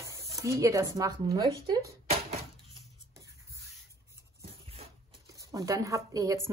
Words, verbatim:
wie ihr das machen möchtet. Und dann habt ihr jetzt